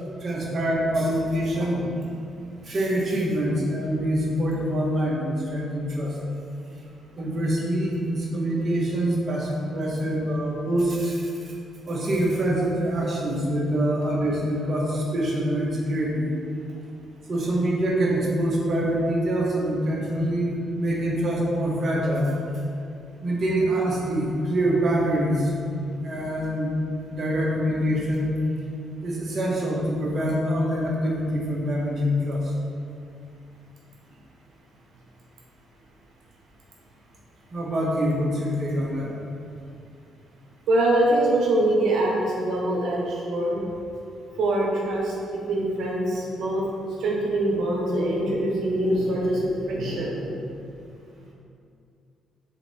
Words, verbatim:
transparent communication, share achievements, and be supportive online and strengthen trust. Conversely, miscommunications, passive aggressive uh, posts, or seeing your friends' interactions with uh, others can cause suspicion or insecurity. Social media can expose private details unintentionally, making trust more fragile. Maintaining honesty, clear boundaries, and direct communication is essential to prevent online activity from damaging trust. How about you? What's your take on that? Well, I think social media acts as a double-edged sword for trust between friends, both strengthening bonds and introducing new sources of friction.